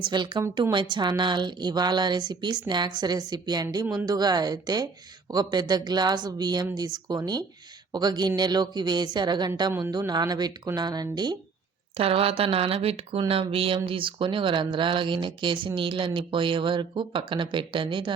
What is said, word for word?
Welcome to my channel. ఇవాళ recipe snacks recipe అండి. ముందుగా అయితే ఒక పెద్ద గ్లాసు బియ్యం తీసుకొని ఒక గిన్నెలోకి వేసి అరగంట ముందు నానబెట్టుకున్నానండి. తర్వాత నానబెట్టుకున్న బియ్యం తీసుకొని ఒక రంధ్రాల గిన్నెకేసి నీళ్ళన్నీ పోయే వరకు పక్కన పెట్టండి.